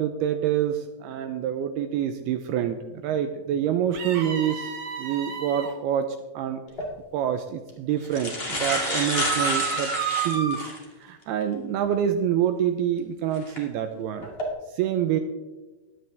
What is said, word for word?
theaters and the O T T is different, right? The emotional movies we wa- watched and watched it's different. That emotional, that scenes, and nowadays in O T T we cannot see that one. Same way